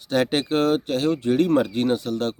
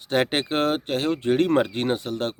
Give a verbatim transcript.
static ਚਾਹੇ ਉਹ ਜਿਹੜੀ ਮਰਜ਼ੀ ਨਸਲ ਦਾ